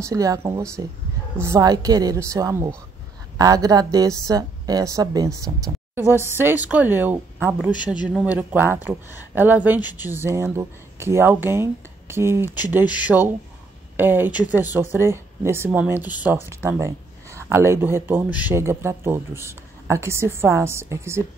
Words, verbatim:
conciliar com você. Vai querer o seu amor. Agradeça essa bênção. Se você escolheu a bruxa de número quatro, ela vem te dizendo que alguém que te deixou é, e te fez sofrer, nesse momento sofre também. A lei do retorno chega para todos. A que se faz é que se